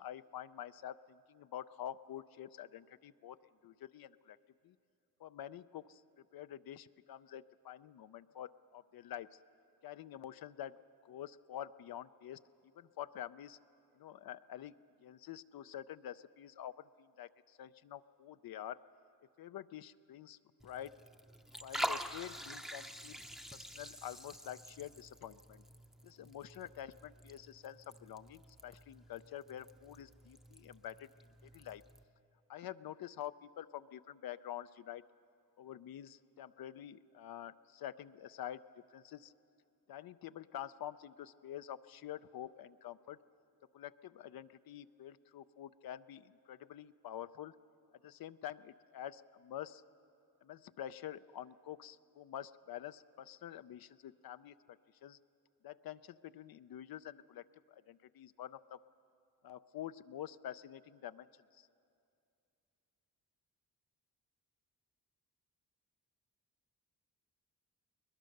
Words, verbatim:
I find myself thinking about how food shapes identity both individually and collectively. For many cooks, prepared a dish becomes a defining moment for of their lives, carrying emotions that goes far beyond taste. Even for families, you know, uh, allegiances to certain recipes often feel like extension of who they are. A favorite dish brings pride, while a failed meal can feel personal, almost like shared disappointment. This emotional attachment creates a sense of belonging, especially in culture where food is deeply embedded in daily life. I have noticed how people from different backgrounds unite over meals, temporarily uh, setting aside differences. Dining table transforms into space of shared hope and comfort. The collective identity built through food can be incredibly powerful. At the same time, it adds immense, immense pressure on cooks who must balance personal ambitions with family expectations. That tensions between individuals and the collective identity is one of the uh, food's most fascinating dimensions.